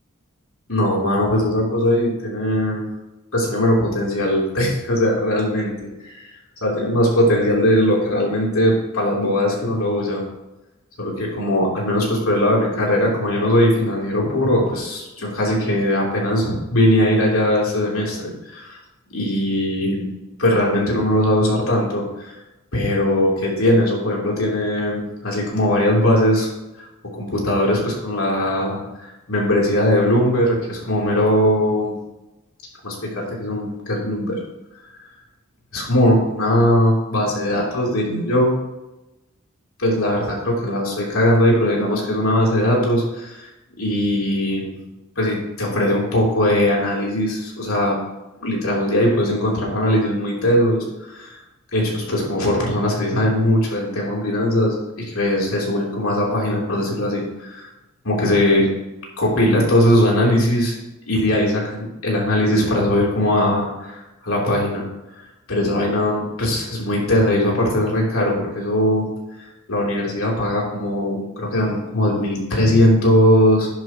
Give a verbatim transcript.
No, mano, pues esa cosa ahí tiene, pues tiene mero potencial, o sea, realmente. O sea, tiene más potencial de lo que realmente para las bodas que uno lo usa. Solo que como, al menos pues por el lado de mi carrera, como yo no soy financiero puro, pues yo casi que apenas vine a ir allá este semestre. Y pues realmente uno no lo sabe usar tanto. Pero ¿qué tiene? Eso, por ejemplo, tiene así como varias bases o computadores pues con la membresía de Bloomberg, que es como mero, ¿cómo explicarte qué es, un, qué es Bloomberg? Es como una base de datos, digo yo, pues la verdad creo que la estoy cagando ahí, pero digamos que es una base de datos y pues sí, te ofrece un poco de análisis, o sea, literalmente ahí puedes encontrar análisis muy tesos, hechos pues como por personas que saben mucho del tema de finanzas y que se suben como a esa página, por decirlo así, como que se compilan todos esos análisis y de ahí sacan el análisis para subir como a, a la página. Pero esa vaina pues es muy tesa y eso aparte es re caro porque eso la universidad paga como, creo que eran como dos mil trescientos